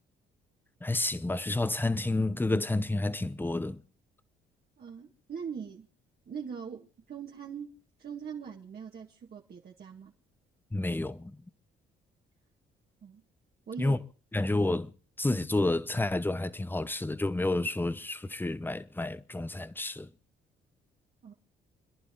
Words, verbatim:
还行吧。学校餐厅各个餐厅还挺多的。嗯，那你那个中餐中餐馆，你没有再去过别的家吗？没有，嗯，我有，因为我感觉我自己做的菜就还挺好吃的，就没有说出去买买中餐吃。嗯